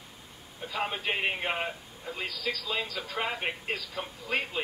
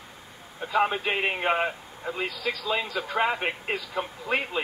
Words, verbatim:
accommodating uh, at least six lanes of traffic is completely